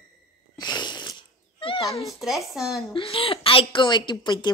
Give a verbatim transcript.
Você tá me estressando. Ai, como é que pode